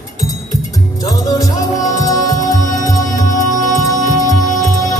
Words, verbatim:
চলো সবাই